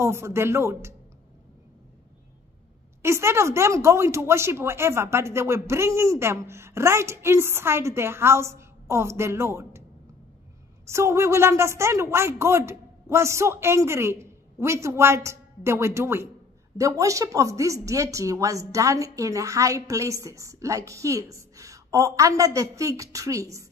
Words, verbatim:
of the Lord. Instead of them going to worship wherever, but they were bringing them right inside the house of the Lord. So we will understand why God was so angry with what they were doing. The worship of this deity was done in high places like hills or under the thick trees